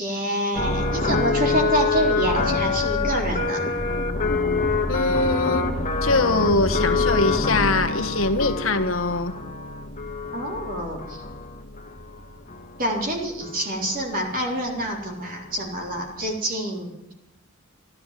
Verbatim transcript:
姐，你怎么出现在这里呀？而且还是一个人呢？嗯，就享受一下一些 me time 咯。哦，感觉你以前是蛮爱热闹的嘛，怎么了？最近？